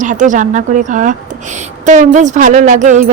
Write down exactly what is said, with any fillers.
হাতে রান্না করে খাওয়া তো বেশ ভালো লাগে। এই